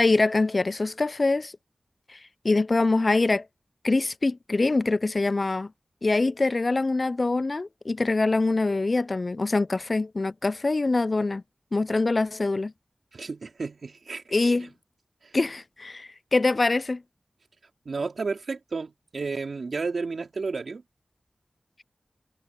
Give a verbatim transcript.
a ir a canjear esos cafés y después vamos a ir a Krispy Kreme, creo que se llama. Y ahí te regalan una dona y te regalan una bebida también. O sea, un café, una café y una dona, mostrando la cédula. ¿Y qué, qué te parece? No, está perfecto. Em, ¿ya determinaste el horario?